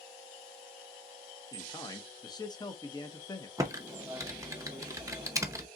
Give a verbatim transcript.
In time, the Sid's health began to fail.